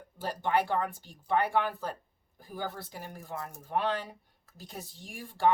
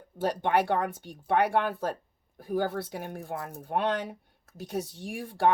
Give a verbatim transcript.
let bygones be bygones. Let whoever's going to move on, move on, because you've got